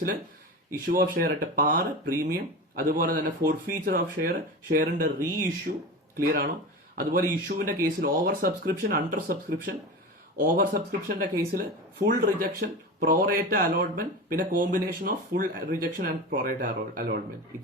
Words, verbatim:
Issue of share at par, premium, അതുപോലെ തന്നെ forfeiture of share, ഷെയറിന്റെ re issue, clear ആണോ? അതുപോലെ ഇഷ്യൂവിന്റെ കേസിൽ over subscription, under subscription, over സബ്സ്ക്രിപ്ഷന്റെ കേസിൽ ഫുൾ റിജക്ഷൻ, പ്രോറേറ്റ അലോട്ട്മെന്റ്, പിന്നെ combination of full rejection and pro rata allotment.